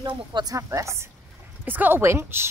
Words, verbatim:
Normal quad tab this. It's got a winch.